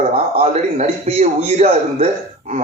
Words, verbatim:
already நடிப்பையே உயிரா இருந்து